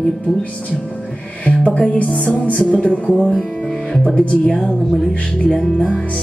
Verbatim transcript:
Не пустим, пока есть солнце под рукой, под одеялом лишь для нас.